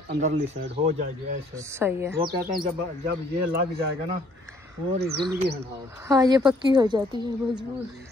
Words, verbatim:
अंदरली side हो जाएगी ऐसे। सही है। वो कहते हैं जब जब ये लग जाएगा ना पूरी जिंदगी हटाओ। हाँ ये पक्की हो जाती है मजबूत।